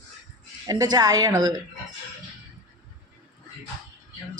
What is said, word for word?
എൻ്റെ ചായയാണത്.